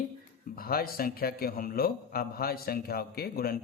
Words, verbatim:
भाज्य संख्या के हम लोग अभाज्य संख्याओं के गुणन